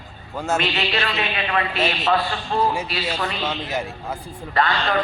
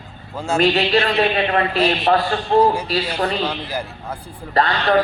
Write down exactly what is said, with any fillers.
మీ దగ్గర ఉండేటటువంటి పసుపు తీసుకొని దాంతో